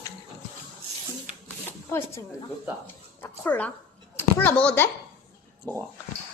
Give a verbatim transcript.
맛있지? 맵다. 나 콜라. 콜라 먹어도 돼? 먹어.